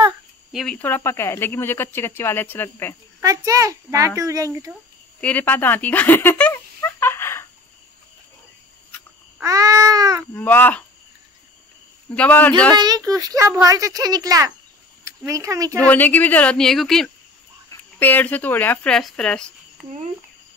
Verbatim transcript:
ये भी थोड़ा पका है, लेकिन मुझे कच्चे कच्चे वाले अच्छे लगते हैं। कच्चे दांत टूट जाएंगे तो? तेरे पास दांत ही कहाँ है? वाह जबरदस्त, जो मैंने चूस किया बहुत अच्छा निकला, मीठा मीठा। धोने की भी जरूरत नहीं है क्योंकि पेड़ से तोड़े हैं फ्रेश फ्रेश।